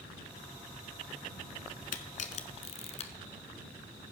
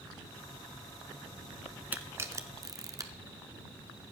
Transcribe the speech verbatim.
(no speech)